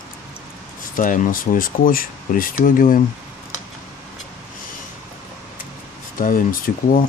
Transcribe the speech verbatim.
Ставим на свой скотч, пристегиваем, ставим стекло